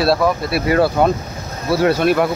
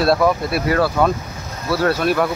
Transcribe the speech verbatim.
देख के भीड़ अच्छन बहुत भीड़ शनि पाक